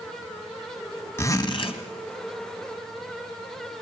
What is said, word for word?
(no speech)